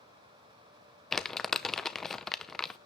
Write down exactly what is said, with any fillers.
(no speech)